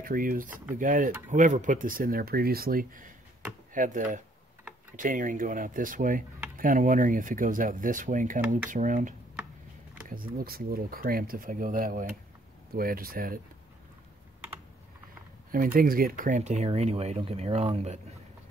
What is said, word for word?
used. The guy that, whoever put this in there previously, had the retaining ring going out this way. I'm kind of wondering if it goes out this way and kind of loops around, because it looks a little cramped if I go that way, the way I just had it. I mean, things get cramped in here anyway, don't get me wrong, but